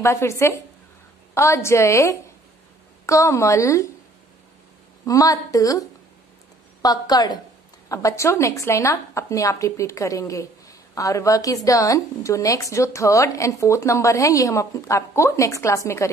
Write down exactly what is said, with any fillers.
एक बार फिर से, अजय कमल मत पकड़। अब बच्चों नेक्स्ट लाइन आप अपने आप रिपीट करेंगे। Our work is done. जो नेक्स्ट जो थर्ड एंड फोर्थ नंबर है ये हम आप, आपको नेक्स्ट क्लास में करेंगे।